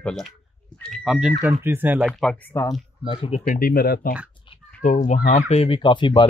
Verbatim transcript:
हम जिन कंट्री से हैं लाइक पाकिस्तान, मैं क्योंकि पिंडी में रहता हूँ तो वहाँ पे भी काफ़ी बार